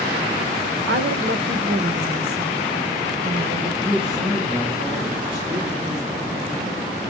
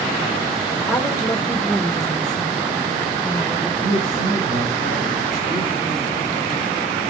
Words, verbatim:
I would love to go and see some.